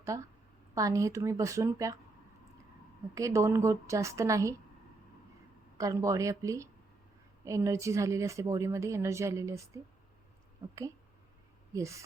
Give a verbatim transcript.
शकता. पाणी हे तुम्ही बसून प्या. ओके, दोन घोट, जास्त नाही, कारण बॉडी आपली एनर्जी झालेली असते, बॉडीमध्ये एनर्जी आलेली असते. Okay, yes.